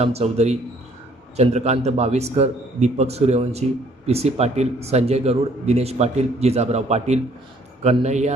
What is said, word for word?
Ram Chaudhari, Chandrakant Baviskar, Deepak Suryavanshi, P C Patil, Sanjay Garud, Dinesh Patil, जिजाबराव Patil, Kanhaiya